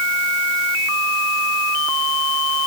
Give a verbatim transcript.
(no speech)